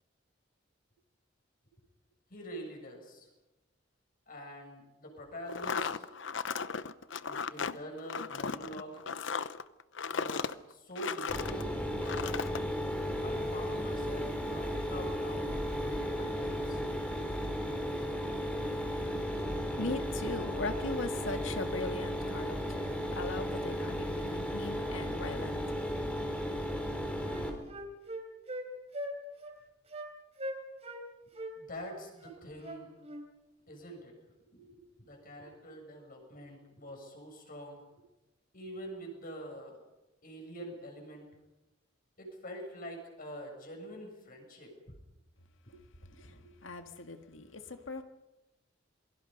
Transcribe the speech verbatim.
He really does. And the protagonist's internal monologue was so vivid. I found myself replaying it multiple times. Me too. Rocky was such a brilliant character. I love the dynamic between him and Ryland. That's the thing, isn't it? The character development was so strong, even with the alien element. It felt like a genuine friendship. Absolutely. It's a perfect